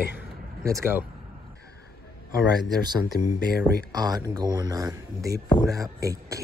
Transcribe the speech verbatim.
Okay, let's go. All right, there's something very odd going on. They put out a